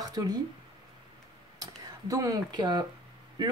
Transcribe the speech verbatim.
Bartoli. Donc, euh,